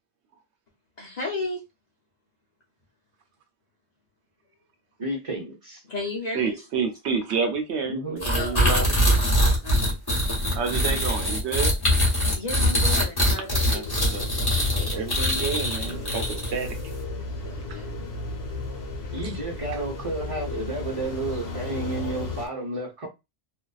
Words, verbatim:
Hey. Greetings. Can you hear me? Peace, peace, peace. Yeah, we can. We can hear you. How's your day going? You good? Yeah, I'm good. Everything good, man. Copacetic. You just got on Clubhouse. Is that what that little thing in your bottom left corner?